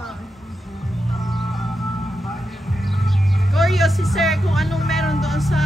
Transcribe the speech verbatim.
Curious si sir kung anong meron doon sa